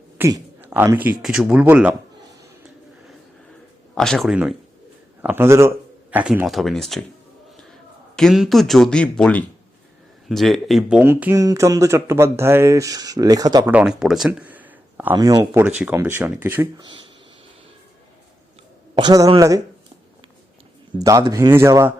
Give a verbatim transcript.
কি আমি কি কিছু ভুল বললাম? আশা করি নই, আপনাদেরও একই মত হবে নিশ্চয়ই। কিন্তু যদি বলি যে এই বঙ্কিমচন্দ্র চট্টোপাধ্যায়ের লেখা তো আপনারা অনেক পড়েছেন, আমিও পড়েছি কম বেশি অনেক কিছুই, অসাধারণ লাগে। দাঁত ভেঙে যাওয়া